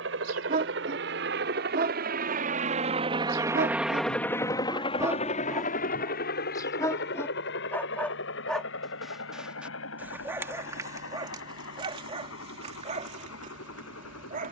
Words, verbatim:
(no speech)